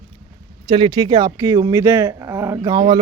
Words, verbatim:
चलिए ठीक है, आपकी उम्मीदें गांव वालों